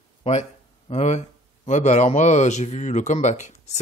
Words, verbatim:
Ouais, ouais, ouais. Ouais, bah alors moi, euh, j'ai vu le comeback.